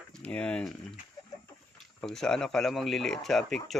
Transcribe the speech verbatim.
Yan. Pag sa ano, kala mong liliit sa picture.